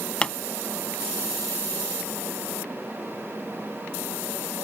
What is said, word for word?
(no speech)